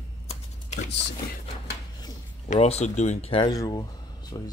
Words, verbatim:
Let's see. We're also doing casual, so he's